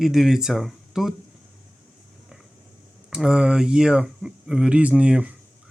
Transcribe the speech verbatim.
І дивіться, тут є різні